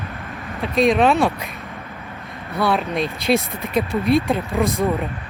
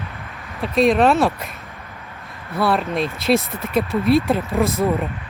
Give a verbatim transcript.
Такий ранок гарний, чисте таке повітря, прозоре.